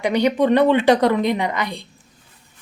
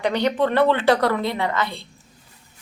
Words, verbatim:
आता मी हे पूर्ण उलटं करून घेणार आहे.